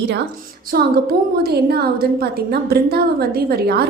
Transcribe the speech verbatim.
ஈரா. So அங்கே போகும்போது என்ன ஆகுதுன்னு பார்த்தீங்கன்னா பிருந்தாவை வந்து இவர் யார்